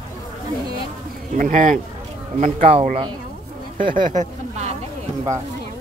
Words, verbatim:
มันแห้งมันเก่าแล้วมันบาดได้มันบาด